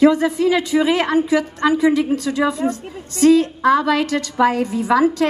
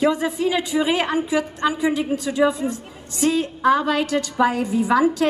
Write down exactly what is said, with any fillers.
Josephine Thüré ankündigen zu dürfen. Sie arbeitet bei Vivante.